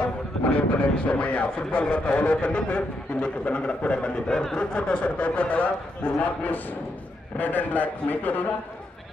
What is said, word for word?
Melihat Somaya football kata walau penditu ini kepenang gerak kuda penditu. Grup foto serta kota Bunga Miss Red and Black Meteorina